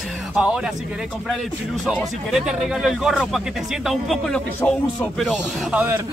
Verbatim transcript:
Ahora si querés comprar el piluso o si querés te regalo el gorro para que te sientas un poco lo que yo uso. Pero, a ver,